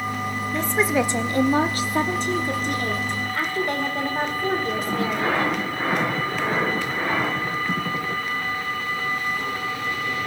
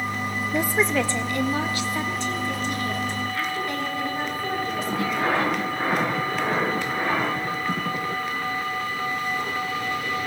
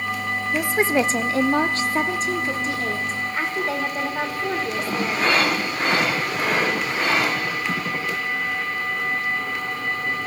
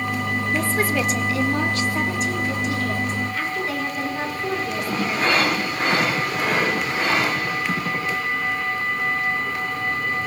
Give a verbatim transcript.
This was written in March seventeen fifty-eight, after they had been about four years married.